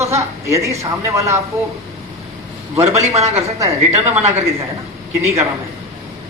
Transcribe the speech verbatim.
तो यदि सामने वाला आपको वर्बली मना कर सकता है, रिटर्न में मना करके दिखाया ना कि नहीं कर रहा मैं,